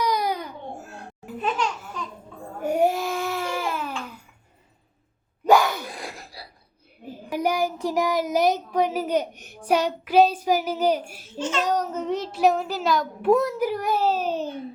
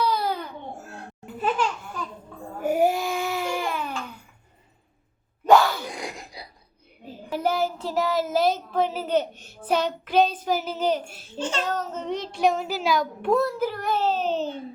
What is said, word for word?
நல்லா இருந்துச்சுன்னா லைக் பண்ணுங்க, சப்ஸ்கிரைப் பண்ணுங்க. இல்லை உங்கள் வீட்டில் வந்து நான் பூந்துருவேன்.